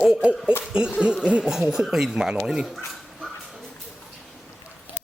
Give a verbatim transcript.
โอ้โอ้โอ้โอ้โอ้โอ้ไอหมาน้อยนี่